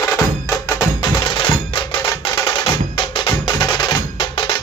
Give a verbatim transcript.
(no speech)